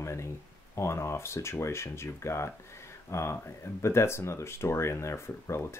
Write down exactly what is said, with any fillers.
many on-off situations you've got. Uh, but that's another story in there for relative.